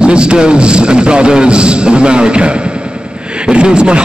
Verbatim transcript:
Sisters and brothers of America, it fills my